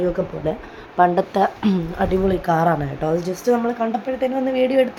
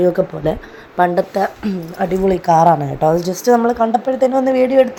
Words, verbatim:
ഒക്കെ പോലെ പണ്ടത്തെ അടിപൊളി കാറാണ് കേട്ടോ. അത് ജസ്റ്റ് നമ്മൾ കണ്ടപ്പോഴത്തേനും ഒന്ന് വീഡിയോ എടുത്ത്